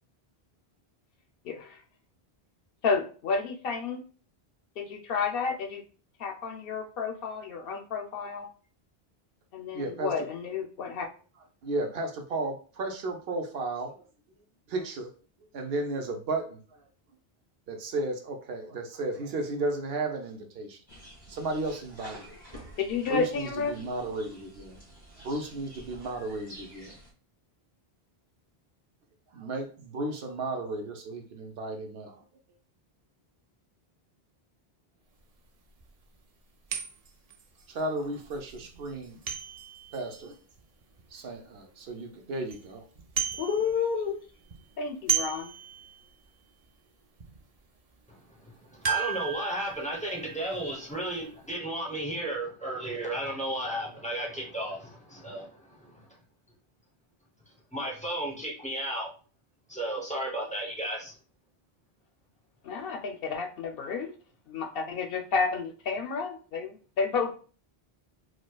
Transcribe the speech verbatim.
Yeah. So what he's saying, did you try that? Did you tap on your profile, your own profile? And then yeah, what, Pastor, a new, what happened? Yeah, Pastor Paul, press your profile picture, and then there's a button that says, okay, that says, he says he doesn't have an invitation. Somebody else invited him. Did you do Bruce it, needs to be moderated again. Bruce needs to be moderated again. Make Bruce a moderator so he can invite him up. Try to refresh your screen, Pastor. So, uh, so you can, there you go. Ooh, thank you, Ron. I don't know what happened. I think the devil was really didn't want me here earlier. I don't know what happened. I got kicked off. So my phone kicked me out. So sorry about that, you guys. No, I think it happened to Bruce. I think it just happened to Tamara. They they both